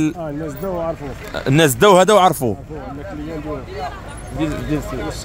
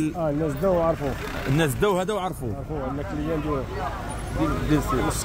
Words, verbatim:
اه الناس داو عرفوه الناس داو هذا وعرفوه عرفوه عندنا كليان ديال ديال